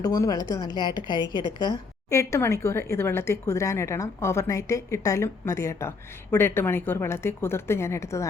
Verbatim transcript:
രണ്ട് മൂന്ന് വെള്ളത്തിൽ നല്ലതായിട്ട് കഴുകിയെടുക്കുക. എട്ട് മണിക്കൂർ ഇത് വെള്ളത്തിൽ കുതിരാനിടണം. ഓവർനൈറ്റ് ഇട്ടാലും മതി കേട്ടോ. ഇവിടെ എട്ട് മണിക്കൂർ വെള്ളത്തിൽ കുതിർത്ത് ഞാൻ എടുത്തതാണ്.